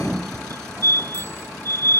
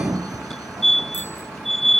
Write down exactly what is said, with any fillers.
(no speech)